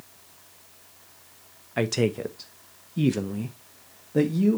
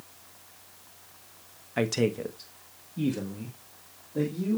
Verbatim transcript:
I take it, evenly, that you